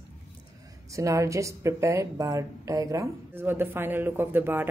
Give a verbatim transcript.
So now I'll just prepare bar diagram. This is what the final look of the bar